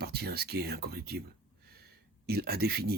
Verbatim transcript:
appartient à ce qui est incorruptible. Il a défini